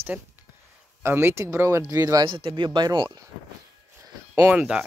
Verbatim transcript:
Uh, Mythic Brawler dvije dvadeset je bio Byron. Onda